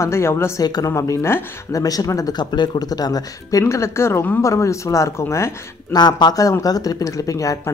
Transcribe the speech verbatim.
வந்து எவ்வளோ சேர்க்கணும் அப்படின்னு அந்த மெஷர்மெண்ட் அந்த கப்பிலே கொடுத்துட்டாங்க. பெண்களுக்கு ரொம்ப ரொம்ப யூஸ்ஃபுல்லாக இருக்குங்க. நான் பார்க்காதவங்களுக்காக திருப்பி இந்த கிளிப்பிங் ஆட் பண்ணேன்.